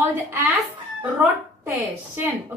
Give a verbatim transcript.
called as rotation.